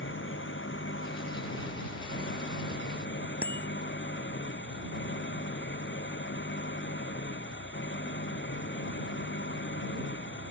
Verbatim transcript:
(no speech)